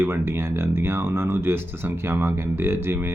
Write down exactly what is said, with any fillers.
ਵੰਡੀਆਂ ਜਾਂਦੀਆਂ ਉਹਨਾਂ ਨੂੰ ਜਿਸਤ ਸੰਖਿਆਵਾਂ ਕਹਿੰਦੇ ਆ। ਜਿਵੇਂ